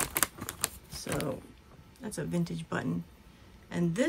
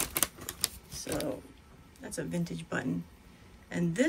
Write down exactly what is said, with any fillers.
So that's a vintage button. And this